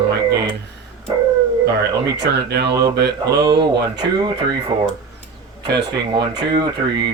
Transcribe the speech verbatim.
Mic gain. Alright, let me turn it down a little bit. Hello, one, two, three, four. Testing, one, two, three,